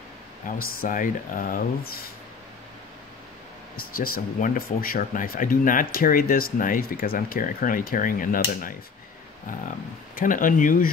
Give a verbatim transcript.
outside of, it's just a wonderful sharp knife. I do not carry this knife because I'm carry, currently carrying another knife. Um, kind of unusual.